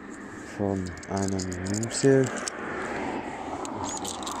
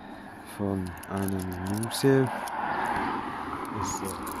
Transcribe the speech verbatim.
von einem Jungtier.